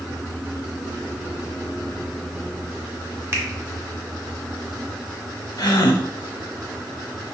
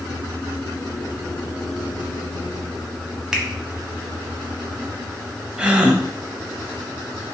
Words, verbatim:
(no speech)